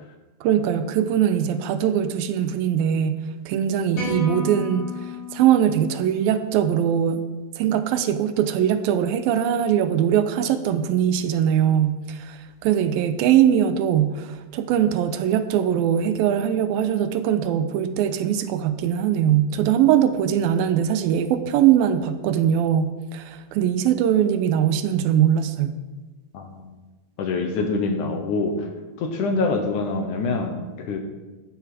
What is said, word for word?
그러니까요. 그분은 이제 바둑을 두시는 분인데 굉장히 이 모든 상황을 되게 전략적으로 생각하시고 또 전략적으로 해결하려고 노력하셨던 분이시잖아요. 그래서 이게 게임이어도 조금 더 전략적으로 해결하려고 하셔서 조금 더 볼 때 재밌을 것 같기는 하네요. 저도 한 번도 보지는 않았는데 사실 예고편만 봤거든요. 근데 이세돌 님이 나오시는 줄은 몰랐어요. 아, 맞아요. 이세돌님 나오고 또 출연자가 누가 나오냐면 그